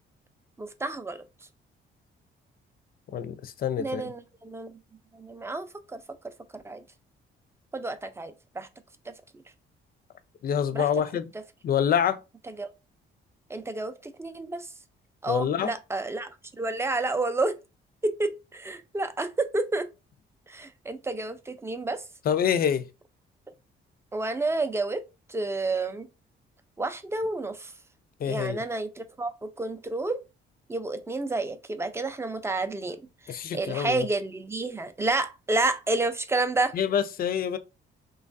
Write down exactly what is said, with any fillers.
مفتاح غلط. ولا استني لا لا طيب. لا لا لا لا. اه فكر فكر فكر عادي. خد وقتك عادي، براحتك في التفكير. ليها صباع براحتك في واحد. التفكير. الولاعة. انت جاوب. انت جاوبت اتنين بس. اه الولاعة. لا. لا مش الولاعة، لا والله. لا. انت جاوبت اتنين بس. طب ايه هي؟ وانا جاوبت آم، واحدة ونص. ايه يعني هي؟ انا يترفعوا في الكنترول يبقوا اتنين زيك، يبقى كده احنا متعادلين. مفيش الكلام ده. الحاجة اللي ليها لا لا اللي مفيش الكلام ده. ايه بس هي بس.